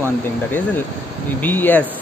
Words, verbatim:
one thing, that is B S